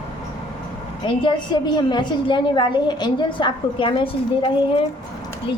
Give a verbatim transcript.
Angels से भी हम मैसेज लेने वाले हैं। एंजल्स आपको क्या मैसेज दे रहे हैं, प्लीज़